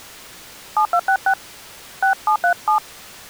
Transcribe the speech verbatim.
(no speech)